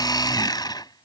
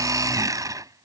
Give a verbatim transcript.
(no speech)